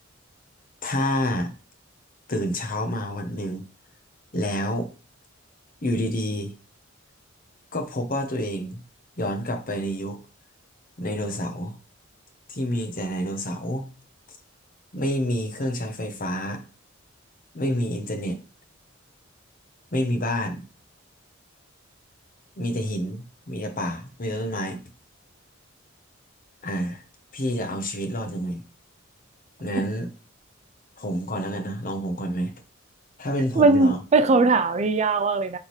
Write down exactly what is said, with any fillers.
ถ้าตื่นเช้ามาวันหนึ่งแล้วอยู่ดีๆก็พบว่าตัวเองย้อนกลับไปในยุคไดโนเสาร์ที่มีแต่ไดโนเสาร์ไม่มีเครื่องใช้ไฟฟ้าไม่มีอินเทอร์เน็ตไม่มีบ้านมีแต่หินมีแต่ป่ามีแต่ต้นไม้อ่าพี่จะเอาชีวิตรอดยังไงงั้นผมก่อนแล้วกันนะลองผมก่อนไหมถ้าเป็นผมมันเหรอเป็นคำถามที่ยากมากเลยนะ